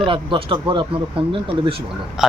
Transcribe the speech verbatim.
রাত দশটার পরে আপনারা ফোন দেন তাহলে বেশি ভালো।